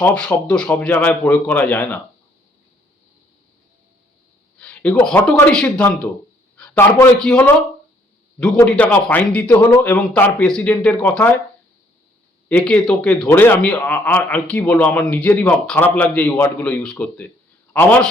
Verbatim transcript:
সব শব্দ সব জায়গায় প্রয়োগ করা যায় না। এগুলো হঠকারী সিদ্ধান্ত। তারপরে কি হলো, দু কোটি টাকা ফাইন দিতে হলো এবং তার প্রেসিডেন্টের কথায় একে তোকে ধরে, আমি আর কি বলবো, আমার নিজেরই ভাব খারাপ লাগছে এই ওয়ার্ডগুলো ইউজ করতে। আমার